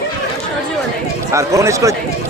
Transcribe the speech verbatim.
আর কোন স্কুলে